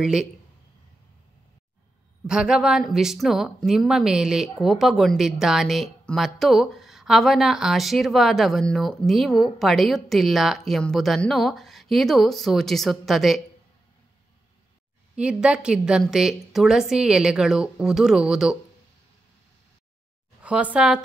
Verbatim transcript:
ಭಗವಾನ್ ವಿಷ್ಣು ನಿಮ್ಮ ಮೇಲೆ ಕೋಪಗೊಂಡಿದ್ದಾನೆ ಮತ್ತು ಅವನ ಆಶೀರ್ವಾದವನ್ನು ನೀವು ಪಡೆಯುತ್ತಿಲ್ಲ ಎಂಬುದನ್ನು ಇದು ಸೂಚಿಸುತ್ತದೆ. ಇದ್ದಕ್ಕಿದ್ದಂತೆ ತುಳಸಿ ಎಲೆಗಳು ಉದುರುವುದು. ಹೊಸ